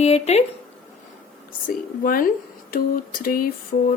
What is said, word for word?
created. See, one, two, three, four,